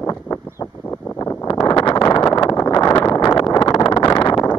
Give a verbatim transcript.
(no speech)